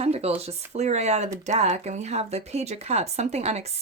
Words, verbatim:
Pentacles just flew right out of the deck, and we have the Page of Cups, something unexpected.